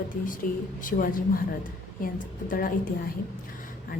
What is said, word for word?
छत्रपती श्री शिवाजी महाराज यांचा पुतळा इथे आहे आणि